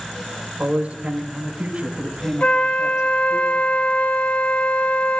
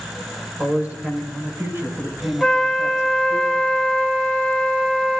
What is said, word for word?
always depending on the future for the payment.